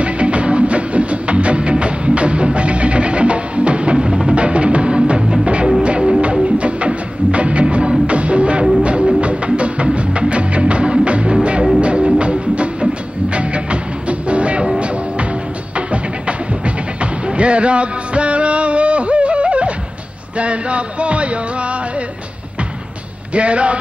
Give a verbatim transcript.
Get up, stand up, stand up for your right. Get up.